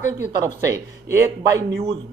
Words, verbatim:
की तरफ से एक बाई न्यूज